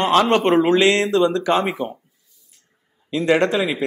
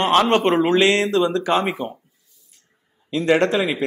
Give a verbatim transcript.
ஆன்ம பொருள் உள்ளேந்து வந்து காமிக்கும், இந்த இடத்துல நீ